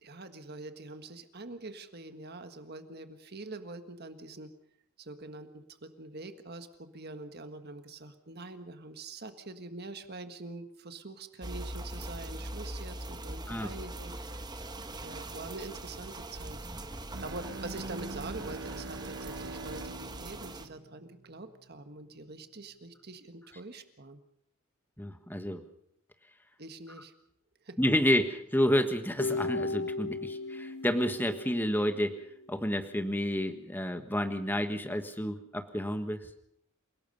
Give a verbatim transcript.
Ja, die Leute, die haben sich angeschrien, ja, also wollten eben viele wollten dann diesen sogenannten dritten Weg ausprobieren und die anderen haben gesagt: „Nein, wir haben's satt, hier die Meerschweinchen Versuchskaninchen zu sein. Schluss jetzt mit den Ah. Vereinigungen.“ Ja, war 'ne interessante Zeit. Aber was ich damit sagen wollte, es hat tatsächlich Leute gegeben, die da dran geglaubt haben und die richtig, richtig enttäuscht waren. Ja, also Ich nicht. Ne, ne, so hört sich das an, also du nicht. Da müssen ja viele Leute auch in der Familie äh, waren die neidisch, als du abgehauen bist?